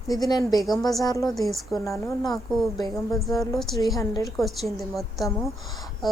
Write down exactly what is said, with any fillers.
ఇది నేను బేగం బజార్లో తీసుకున్నాను. నాకు బేగం బజార్లో త్రీ హండ్రెడ్కి వచ్చింది మొత్తము.